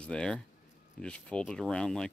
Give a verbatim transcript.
there and just fold it around like